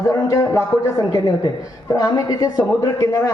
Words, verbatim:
हजारांच्या लाखोच्या संख्येने होते. तर आम्ही तिथे समुद्र किनारा